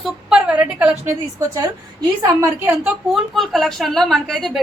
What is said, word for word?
Super variety collection అయితే తీసుకొచ్చారు ఈ సమ్మర్ కి. ఎంతో కూల్ కూల్ కలెక్షన్ లో మనకైతే